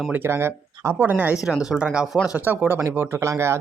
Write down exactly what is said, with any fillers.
முழிக்கிறாங்க. அப்போ உடனே ஐஸ்வர்யா வந்து சொல்கிறாங்க, ஃபோனை சுவிட்ச் ஆஃப் கூட பண்ணி போட்டிருக்கலாங்க.